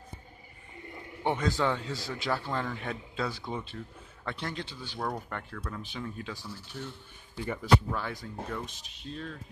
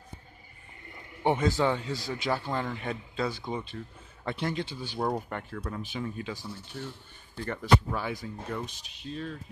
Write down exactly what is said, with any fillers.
Oh, his uh, his uh, jack-o'-lantern head does glow too. I can't get to this werewolf back here, but I'm assuming he does something too. You got this rising ghost here.